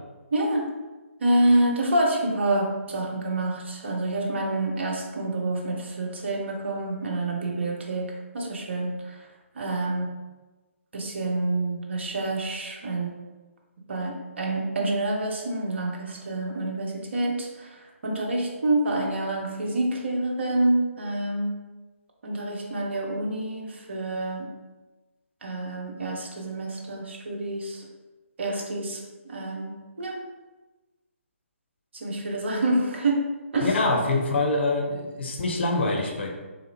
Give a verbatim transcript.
Ja, äh, davor hatte ich 'n paar Sachen gemacht. Also, ich hatte meinen ersten Beruf mit vierzehn bekommen in einer Bibliothek. Das war schön. Ähm, bisschen Recherche in bei Eng Ingenieurwesen in Lancaster Universität unterrichten, war ein Jahr lang Physiklehrerin, ähm, unterrichten an der Uni für, ähm, erste Semesterstudis Erstis. Ähm, ja, ziemlich viele Sachen. Ja, auf jeden Fall, äh, ist nicht langweilig bei